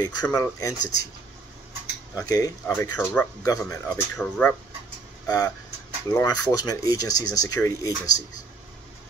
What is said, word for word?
a criminal entity, okay, of a corrupt government, of a corrupt uh, law enforcement agencies and security agencies.